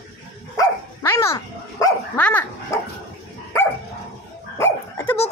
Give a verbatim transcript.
My mom. Mama. Ito buko.